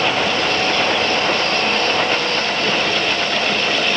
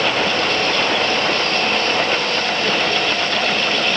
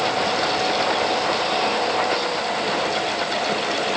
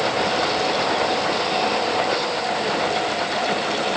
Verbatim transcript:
(no speech)